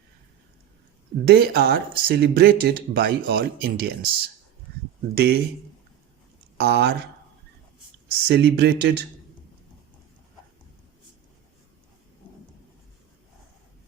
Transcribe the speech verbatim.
They are celebrated by all Indians. They are celebrated